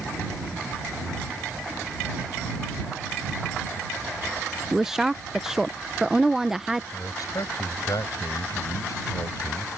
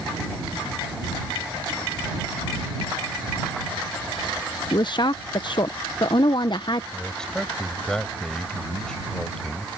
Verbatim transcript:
We're shocked but short. The only one that had... We're expecting that day to reach Carlton